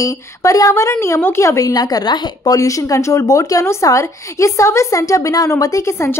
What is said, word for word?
पर्यावरण नियमों की अवहेलना कर रहा है। पॉल्यूशन कंट्रोल बोर्ड के अनुसार ये सर्विस सेंटर बिना अनुमति के संचालित